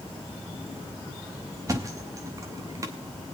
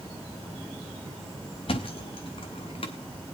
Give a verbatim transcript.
(no speech)